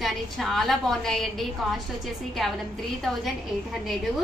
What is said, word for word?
కానీ చాలా బాగున్నాయండి. కాస్ట్ వచ్చేసి కేవలం త్రీ థౌజండ్ ఎయిట్ హండ్రెడ్.